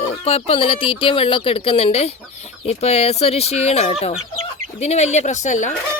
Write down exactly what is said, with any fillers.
കുഴപ്പമൊന്നുമില്ല, തീറ്റയും വെള്ളമൊക്കെ എടുക്കുന്നുണ്ട്. ഇപ്പോൾ ഏകദേശം ഒരു ക്ഷീണം കേട്ടോ. ഇതിന് വലിയ പ്രശ്നമല്ല,